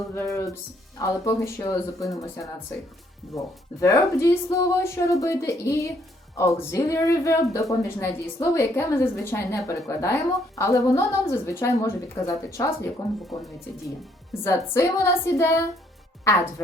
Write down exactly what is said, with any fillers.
verbs, але поки що зупинимося на цих двох. Verb – дієслово, що робити, і auxiliary verb – допоміжне дієслово, яке ми зазвичай не перекладаємо, але воно нам зазвичай може підказати час, в якому виконується дія. За цим у нас іде adverb.